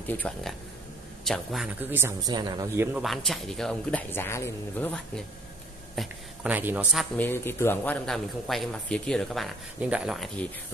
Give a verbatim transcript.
tiêu chuẩn cả. Chẳng qua là cứ cái dòng xe nào nó hiếm nó bán chạy thì các ông cứ đẩy giá lên vớ vẩn này. Đây, con này thì nó sát mấy cái tường quá, đâm ra mình không quay cái mặt phía kia được các bạn ạ. Nhưng đại loại thì